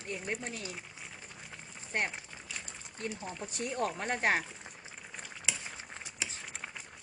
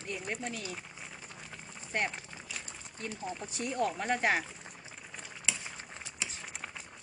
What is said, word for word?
เองเลยมื้อนี้แซ่บกินหอมผักชีออกมาแล้วจ้ะ